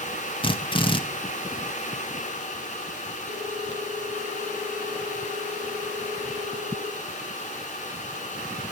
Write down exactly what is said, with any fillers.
(no speech)